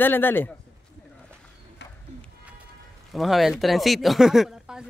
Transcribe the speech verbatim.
Dale, dale. Vamos a ver el trencito.